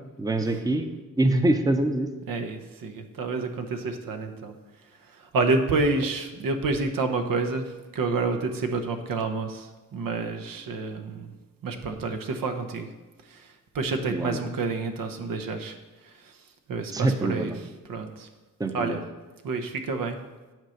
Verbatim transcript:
Vens aqui e e fazemos isso. É isso, siga. Talvez aconteça este ano então. Olha, eu depois, eu depois digo-te alguma coisa, que eu agora vou ter de sair para tomar um pequeno almoço, mas, uh, mas pronto, olha, gostei de falar contigo. Depois chatei-te mais um bocadinho, então, se me deixares, a ver se passo por aí. Pronto. Olha, Luís, fica bem.